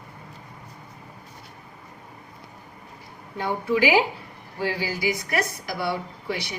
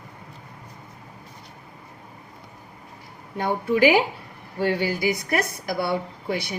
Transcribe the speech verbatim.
Now today we will discuss about question